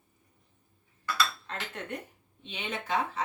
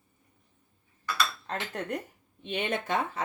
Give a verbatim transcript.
அடுத்தது ஏலக்காய்